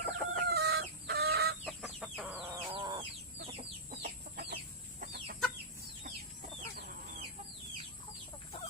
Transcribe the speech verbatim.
(no speech)